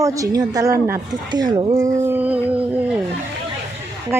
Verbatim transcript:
chỉ nhận ta là nát tiếp theo rồi.